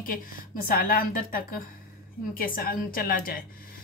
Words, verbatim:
कि मसाला अंदर तक इनके साथ चला जाए।